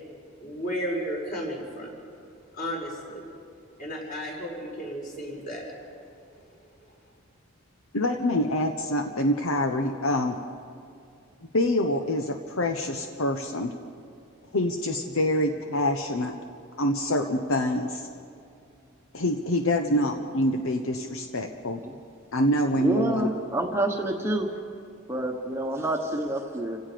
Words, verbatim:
where you're coming from, honestly. And I, I hope you can receive that. Let me add something, Kyrie. Um, Bill is a precious person. He's just very passionate on certain things. He he does not mean to be disrespectful. I know him. Yeah, I'm passionate too, but you know, I'm not sitting up here